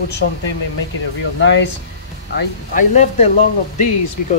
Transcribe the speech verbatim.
put something and make it real nice. I, I left the long of this because